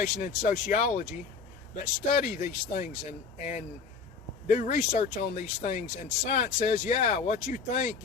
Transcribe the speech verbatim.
in sociology that study these things and, and do research on these things, and science says, yeah, what you think